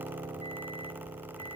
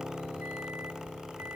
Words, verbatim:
(no speech)